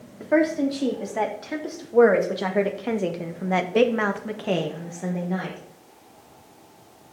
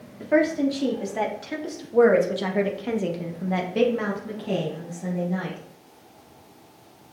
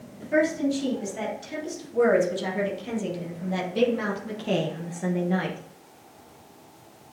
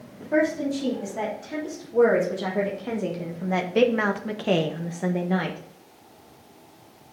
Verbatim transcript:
The first and chief is that tempest of words which I heard at Kensington from that big-mouthed Mackay on the Sunday night.